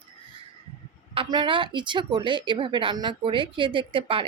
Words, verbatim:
আপনারা ইচ্ছা করলে এভাবে রান্না করে খেয়ে দেখতে পারেন।